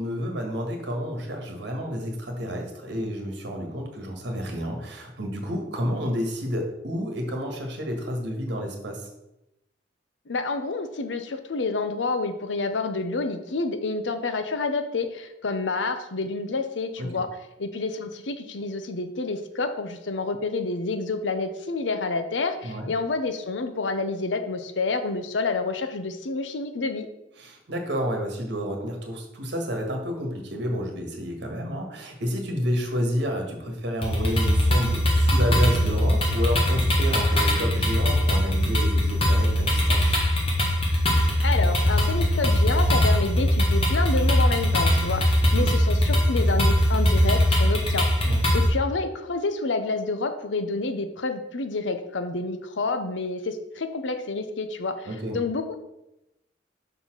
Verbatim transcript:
Mon neveu m'a demandé comment on cherche vraiment des extraterrestres et je me suis rendu compte que j'en savais rien. Donc du coup, comment on décide où et comment chercher les traces de vie dans l'espace? Bah, en gros, on cible surtout les endroits où il pourrait y avoir de l'eau liquide et une température adaptée, comme Mars ou des lunes glacées, tu vois. Ok. Et puis les scientifiques utilisent aussi des télescopes pour justement repérer des exoplanètes similaires à la Terre et Ouais. envoient des sondes pour analyser l'atmosphère ou le sol à la recherche de signaux chimiques de vie. D'accord, ouais, bah, si je dois retenir tout, tout ça, ça va être un peu compliqué, mais bon, je vais essayer quand même, hein. Et si tu devais choisir, tu préférais envoyer une sonde sous la glace dehors ou alors construire un télescope géant pour analyser les exoplanètes à distance? Alors, un télescope géant, ça permet d'étudier plein de mondes en même temps, tu vois. Mais ce sont surtout des indices indirects qu'on obtient. Et puis en vrai, creuser sous la glace de roc pourrait donner des preuves plus directes, comme des microbes, mais c'est très complexe et risqué, tu vois. Ok. Donc beaucoup